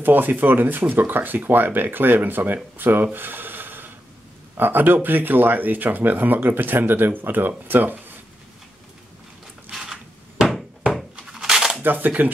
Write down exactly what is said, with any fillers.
forty phone, and this one's got actually quite a bit of clearance on it, so I, I don't particularly like these transmitters. I'm not going to pretend I do, I don't. So that's the control.